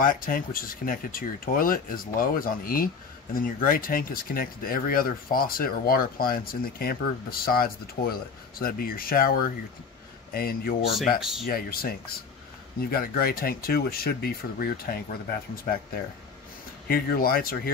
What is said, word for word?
black tank, which is connected to your toilet, is low, is on E, and then your gray tank is connected to every other faucet or water appliance in the camper besides the toilet. So that'd be your shower, your and your sinks. yeah, your sinks. And you've got a gray tank too, which should be for the rear tank where the bathroom's back there. Here your lights are here.